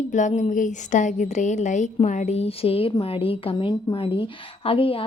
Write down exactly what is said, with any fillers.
ಈ ಬ್ಲಾಗ್ ನಿಮಗೆ ಇಷ್ಟ ಆಗಿದ್ರೆ ಲೈಕ್ ಮಾಡಿ, ಶೇರ್ ಮಾಡಿ, ಕಮೆಂಟ್ ಮಾಡಿ. ಹಾಗೆ